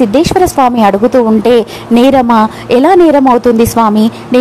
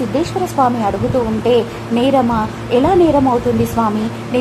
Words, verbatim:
సిద్ధేశ్వర స్వామి అడుగుతూ ఉంటే, నేరమా? ఎలా నేరం అవుతుంది స్వామి?